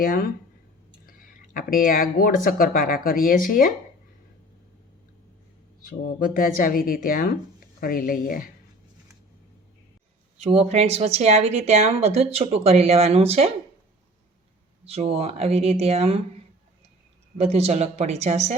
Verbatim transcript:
એમ આપણે આ ગોળ શક્કરપારા કરીએ છીએ. જો બધા જ આવી રીતે આમ કરી લઈએ. જુઓ ફ્રેન્ડ્સ, પછી આવી રીતે આમ બધું જ છૂટું કરી લેવાનું છે. જુઓ આવી રીતે આમ બધું જ અલગ પડી જશે.